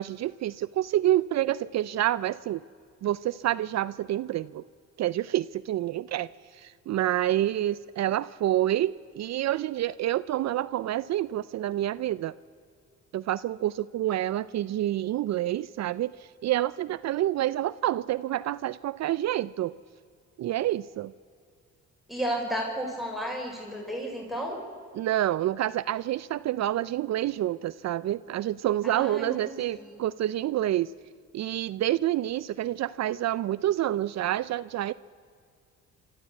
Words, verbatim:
difícil conseguir um emprego assim, porque Java, assim, você sabe Java, você tem emprego, que é difícil, que ninguém quer. Mas ela foi e hoje em dia eu tomo ela como exemplo, assim, na minha vida. Eu faço um curso com ela aqui de inglês, sabe? E ela sempre até no inglês, ela fala, o tempo vai passar de qualquer jeito. E é isso. E ela dá curso online de inglês, então? Não, no caso, a gente está tendo aula de inglês juntas, sabe? A gente somos ah, alunas desse curso de inglês. E desde o início, que a gente já faz há muitos anos já, já, já